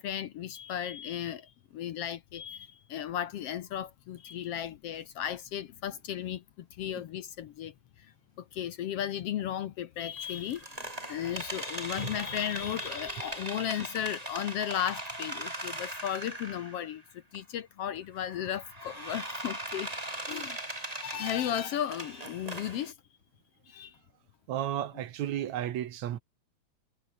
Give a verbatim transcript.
friend whispered uh, with like uh, what is answer of Q three like that. So I said first tell me Q three of which subject. Okay, so he was reading wrong paper actually. Uh, so once my friend wrote uh, whole answer on the last page. Okay, but forget to number it. So teacher thought it was rough cover. Okay. Have you also um, do this? Uh, actually, I did some